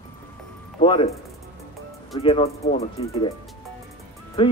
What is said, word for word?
とある柘植の相撲の地域で